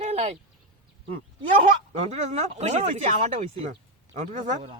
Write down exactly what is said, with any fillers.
ঠেলাই ইয়া হ অন্তরে না ওই যে আমারটা হইছে অন্তরে স্যার